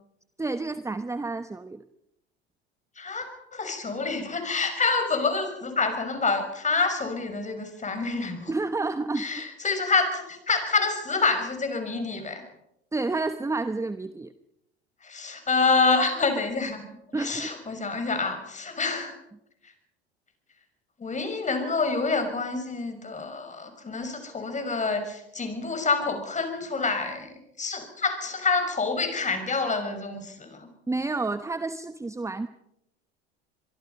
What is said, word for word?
对，这个伞是在他的手里的。他的手里，他他要怎么个死法才能把他手里的这个伞给燃了？所以说他他他的死法是这个谜底呗？对，他的死法是这个谜底。呃，等一下，我想一下啊。唯一能够有点关系的，可能是从这个颈部伤口喷出来，是他是他的头被砍掉了的这种死了。没有，他的尸体是完